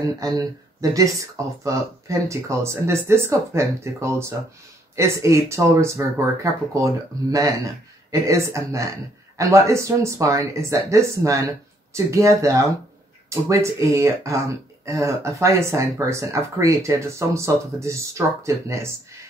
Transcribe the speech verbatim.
and, and the disc of uh, Pentacles. And this disc of Pentacles uh, is a Taurus, Virgo, or Capricorn man. It is a man. And what is transpiring is that this man, together with a, um, uh, a fire sign person, have created some sort of a destructiveness